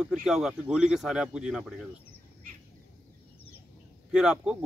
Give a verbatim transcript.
तो फिर क्या होगा, फिर गोली के सहारे आपको जीना पड़ेगा दोस्तों, फिर आपको